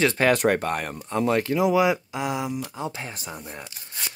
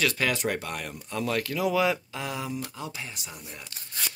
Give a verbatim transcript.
just passed right by him. I'm like, you know what? Um, I'll pass on that.